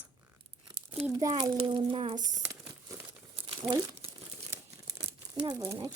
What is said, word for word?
І далі у нас ой, новиночка.